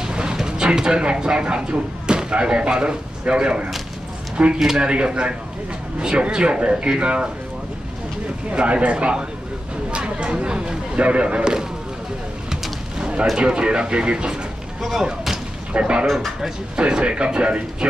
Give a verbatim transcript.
清蒸红烧糖醋，来五百多了了呀。几斤啊？你敢知？上少五斤啊，来五百，了了了了。来招一个人加入进来。五百多，谢谢，感谢你，招